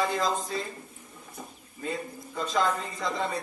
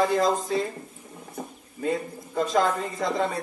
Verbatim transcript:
house से मैं कक्षा आठवीं की छात्रा में